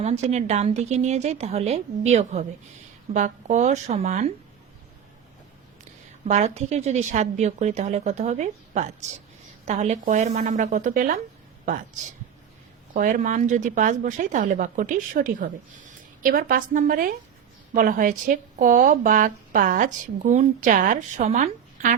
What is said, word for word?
সমান চিহ্নের ডান দিকে নিয়ে যাই তাহলে বিয়োগ হবে, বা ক সমান বারো থেকে যদি সাত বিয়োগ করি তাহলে কত হবে পাঁচ। তাহলে ক এর মান আমরা কত পেলাম পাঁচ। ক এর মান যদি পাঁচ বসাই তাহলে বাক্যটি সঠিক হবে। এবার পাঁচ নম্বরে বলা হয়েছে ক ভাগ পাঁচ গুণ চার সমান আট